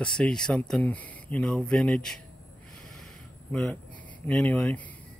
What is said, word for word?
to see something, you know, vintage. But anyway.